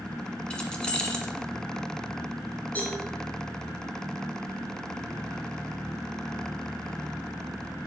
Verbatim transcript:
(no speech)